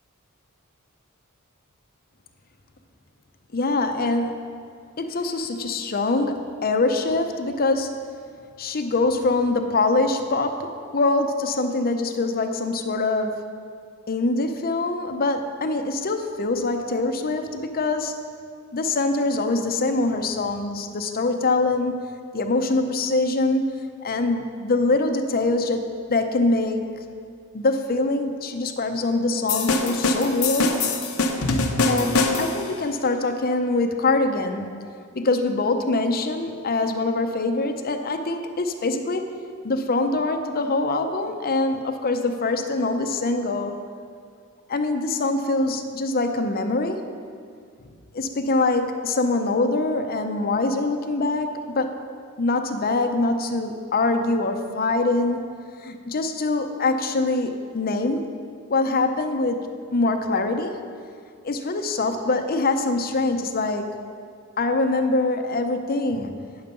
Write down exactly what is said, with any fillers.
Yeah, and it's also such a strong era shift because she goes from the polished pop world to something that just feels like some sort of indie film. But I mean, it still feels like Taylor Swift because the center is always the same on her songs, the storytelling, the emotional precision, and the little details that, that can make the feeling she describes on the song feel so real. And I think we can start talking with Cardigan because we both mentioned as one of our favorites, and I think it's basically the front door to the whole album, and of course, the first and only single. I mean, this song feels just like a memory. It's speaking like someone older and wiser looking back, but not to beg, not to argue or fight in, just to actually name what happened with more clarity. It's really soft, but it has some strength. It's like, I remember everything.